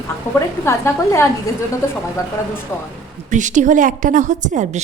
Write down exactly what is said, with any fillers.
ভাগ্য করে একটু কাজ না করলে আর নিজের জন্য তো সময় বার করা দুষ্কর। বৃষ্টি হলে একটা না হচ্ছে আর